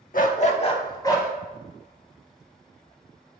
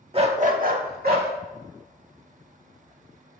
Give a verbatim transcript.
(no speech)